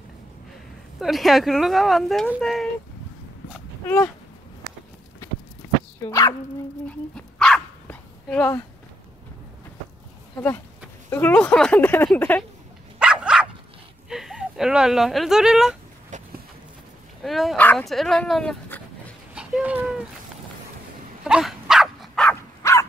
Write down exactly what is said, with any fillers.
또리야, 글로 가면 안 되는데. 일로 와. 일로 와. 가자. 너 글로 가면 안 되는데. 일로 와, 일로 와. 일로, 일로. 일로 와. 아, 저, 일로 와, 일로 와, 일로 와. 가자.